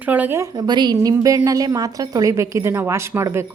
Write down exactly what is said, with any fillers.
ಇಷ್ಟರೊಳಗೆ ಬರೀ ನಿಂಬೆಹಣ್ಣಲ್ಲೇ ಮಾತ್ರ ತೊಳಿಬೇಕು, ಇದನ್ನು ವಾಶ್ ಮಾಡಬೇಕು.